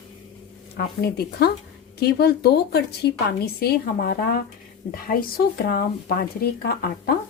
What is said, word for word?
आपने देखा केवल दो कड़छी पानी से हमारा दो सौ पचास ग्राम बाजरे का आटा